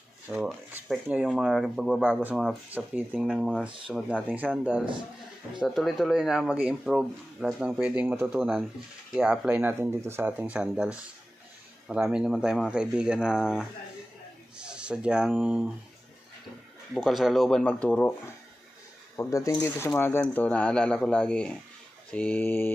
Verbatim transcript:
So, expect nyo yung mga pagbabago sa mga sa fitting ng mga sunod nating sandals. So, tuloy-tuloy na mag-i-improve lahat ng pwedeng matutunan. I-apply natin dito sa ating sandals. Marami naman tayong mga kaibigan na sadyang bukal sa looban magturo. Pagdating dito sa mga ganito, naalala ko lagi si